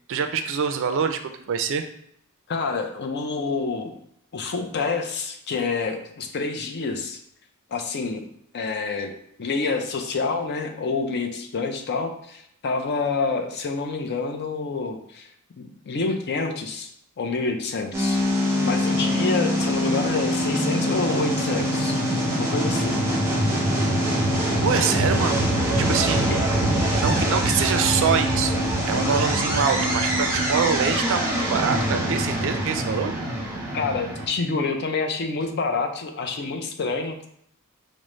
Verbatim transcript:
Tu já pesquisou os valores, quanto que vai ser? Cara, o, o Full Pass, que é os três dias, assim, é, meia social, né, ou meia de estudante e tal, tava, se eu não me engano, mil e quinhentos ou mil e oitocentos. Mas o dia, se eu não me engano, é seiscentos ou oitocentos, uma coisa assim. Pô, é sério, mano? Tipo assim, não, que- não que seja só isso. É um valorzinho alto, mas pra Tomorrowland tá muito barato, cara. Tem certeza que é esse valor? Cara, te juro, eu também achei muito barato, achei muito estranho.